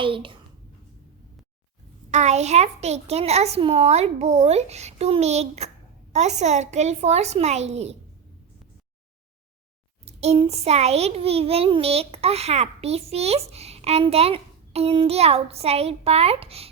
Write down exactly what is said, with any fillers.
I have taken a small bowl to make a circle for Smiley. Inside we will make a happy face, and then in the outside part